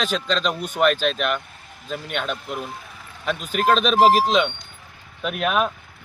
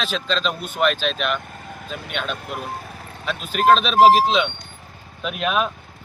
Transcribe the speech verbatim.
शेतकऱ्याचा ऊस व्हायचा आहे त्या जमिनी हडप करून. आणि दुसरीकडे जर बघितलं तर ह्या